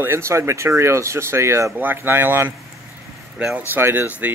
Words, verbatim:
The inside material is just a uh, black nylon. The outside is the